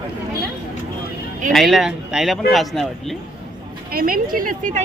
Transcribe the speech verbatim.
ताईला ताईला पण खास नाही वाटली. एम एम ची लस्सी